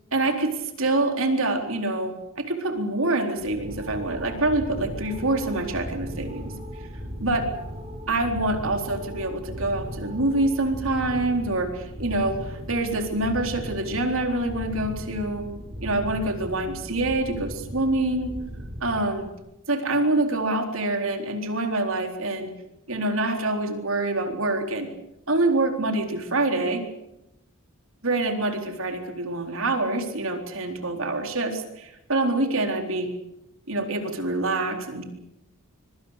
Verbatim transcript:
And I could still end up, you know, I could put more in the savings if I wanted. Like probably put like three fourths of my check in the savings. But I want also to be able to go out to the movies sometimes, or, you know, there's this membership to the gym that I really want to go to. You know, I want to go to the Y M C A to go swimming. Um, it's like I want to go out there and enjoy my life and, you know, not have to always worry about work and only work Monday through Friday. Granted, Monday through Friday could be long hours, you know, ten, twelve hour shifts. But on the weekend, I'd be, you know, able to relax and